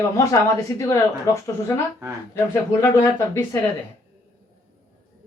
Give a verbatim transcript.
মশা আমাদের সিদ্ধি করে রক্ত শুষে না, সে ফুলটা ডোহে তার বিষ ছেড়ে দেয়।